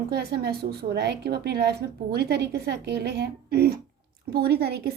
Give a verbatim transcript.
उनको ऐसा महसूस हो रहा है कि वो अपनी लाइफ में पूरी तरीके से अकेले हैं, पूरी तरीके से